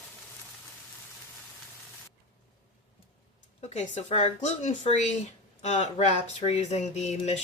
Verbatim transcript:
Okay, so for our gluten-free uh, wraps, we're using the Mission